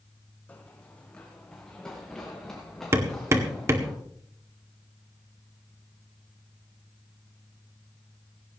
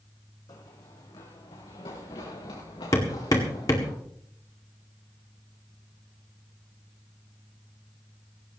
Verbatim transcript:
(no speech)